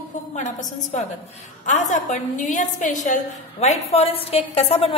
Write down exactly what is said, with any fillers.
खूप मनापासून स्वागत। आज आपण new year special white forest cake कसा बनवायचा